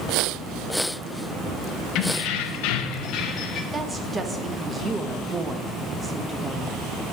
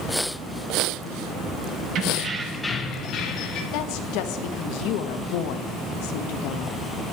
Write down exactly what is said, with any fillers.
That's just because you are a boy.